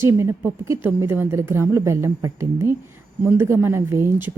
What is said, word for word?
ఈ మినపప్పుకి తొమ్మిది వందల గ్రాములు బెల్లం పట్టింది. ముందుగా మనం వేయించి